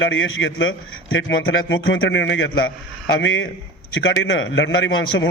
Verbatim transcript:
यश घेतलं. थेट मंत्रालयात मुख्यमंत्री निर्णय घेतला. आम्ही चिकाटीनं लढणारी माणसं